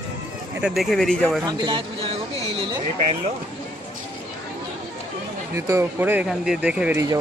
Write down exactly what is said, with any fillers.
এটা দেখে বেরিয়ে যাবো এখান থেকে। জুতো পরে এখান দিয়ে দেখে বেরিয়ে যাবো।